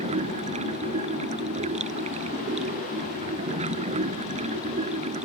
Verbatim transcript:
(no speech)